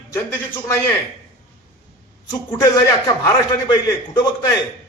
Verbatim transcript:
जनतेची चूक नाहीये. चूक कुठे झाली अख्ख्या महाराष्ट्राने पाहिली. कुठं बघताय?